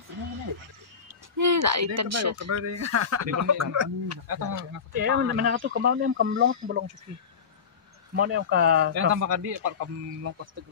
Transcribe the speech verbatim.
Eh, naitan siya. Eh, manakato kamao na yung kamlong, kamlong siya. Kamao na yung ka... Kaya tama ka di, kamlong plastic.